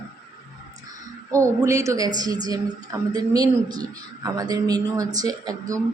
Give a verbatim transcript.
ও ভুলেই তো গেছি যে আমাদের মেনু কী। আমাদের মেনু হচ্ছে একদম